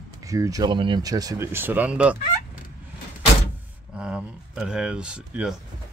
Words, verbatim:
huge aluminium chassis that you sit under. Um, it has your